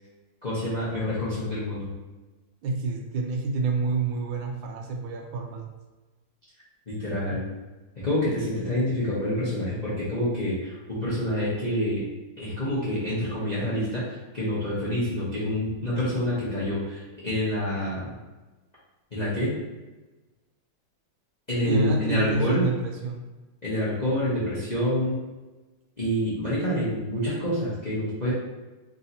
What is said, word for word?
¿Cómo se llama? Mejores consejos del mundo. Es que tiene, es que tiene muy, muy buenas frases, voy a formar. Literal. Es como que te sientes tan identificado con el personaje porque es como que un personaje que es como que, entre comillas, realista, que no todo es feliz, sino que es un- una persona que cayó en la, ¿en la qué? En el, En en el depresión, alcohol, depresión. en el alcohol, en depresión y, marica, en muchas cosas que no puede